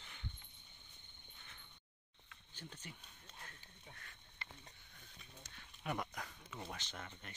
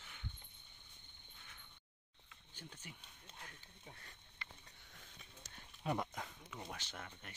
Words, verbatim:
Yang penting nampak dua besar guys.